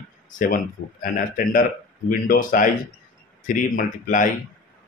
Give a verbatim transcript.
seven foot, and a standard window size three multiply